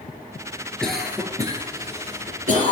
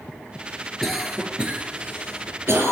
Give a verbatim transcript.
(no speech)